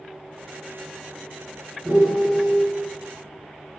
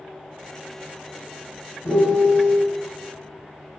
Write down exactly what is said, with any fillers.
(no speech)